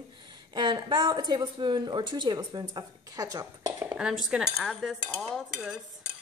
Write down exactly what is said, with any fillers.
and about a tablespoon or two tablespoons of ketchup. And I'm just going to add this all to this